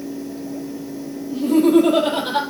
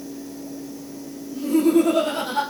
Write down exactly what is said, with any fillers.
(no speech)